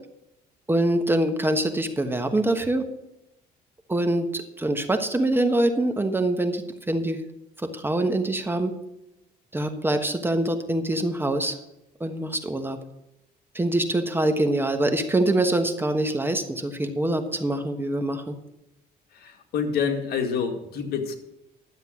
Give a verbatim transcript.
Und dann kannst du dich bewerben dafür und dann schwatzt du mit den Leuten und dann, wenn die wenn die Vertrauen in dich haben, da bleibst du dann dort in diesem Haus und machst Urlaub. Finde ich total genial, weil ich könnte mir sonst gar nicht leisten, so viel Urlaub zu machen, wie wir machen. Und dann also, die bez